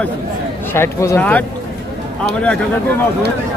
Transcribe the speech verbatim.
ষাট পর্যন্ত আমরা এক হাজার